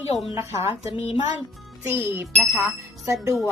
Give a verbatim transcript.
นิยมนะคะจะมีม่านจีบนะคะสะดวก